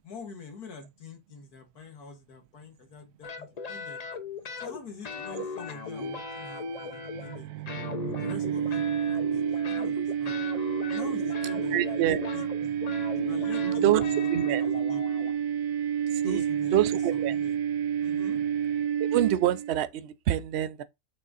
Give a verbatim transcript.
More women, women are doing things. They're buying houses. They're buying cars. They're, they're independent. So how is it when some of you are working hard and independent, but the rest of you are begging? I don't understand. Now is the time that you can Yeah. step in and learn whatever Those is good for women, you. Those see, women, let me those talk for women, women. Mm-hmm. even the ones that are independent,